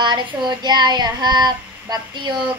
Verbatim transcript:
आरषोऽध्यायः भक्ति योग